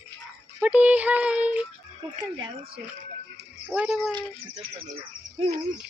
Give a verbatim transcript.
What do you have? What can that was? What do I?